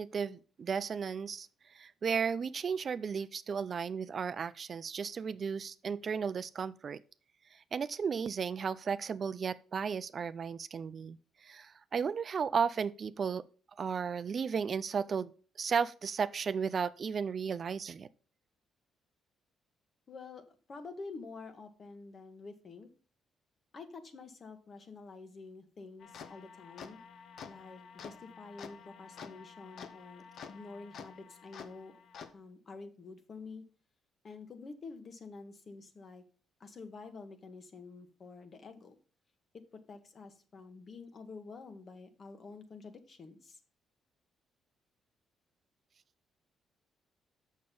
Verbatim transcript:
cognitive dissonance where we change our beliefs to align with our actions just to reduce internal discomfort. And it's amazing how flexible yet biased our minds can be. I wonder how often people are living in subtle self deception without even realizing it. Well, probably more often than we think. I catch myself rationalizing things all the time, like justifying procrastination or ignoring habits I know um, aren't good for me. And cognitive dissonance seems like a survival mechanism for the ego. It protects us from being overwhelmed by our own contradictions.